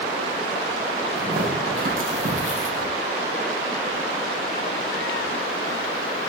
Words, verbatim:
(no speech)